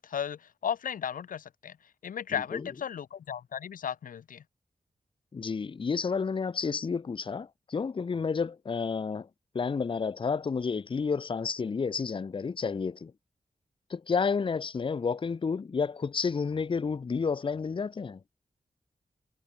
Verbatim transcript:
स्थल offline download कर सकते हैं। इनमें ट्रैवल बिल्कुल। टिप्स और लोकल जानकारी भी साथ में मिलती है। जी, ये सवाल मैंने आपसे इसलिए पूछा, क्यों? क्योंकि मैं जब अ, प्लान बना रहा था, तो मुझे इटली और फ्रांस के लिए ऐसी जानकारी चाहिए थी। तो क्या इन ऐप्स में वॉकिंग टूर या खुद से घूमने के रूट भी ऑफलाइन मिल जाते हैं?